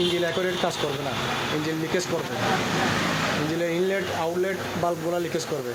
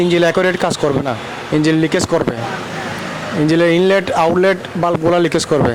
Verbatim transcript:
Engine accurate কাজ করবে না, ইঞ্জিন লিকেজ করবে, ইঞ্জিনের ইনলেট আউটলেট বাল্বগুলো লিকেজ করবে।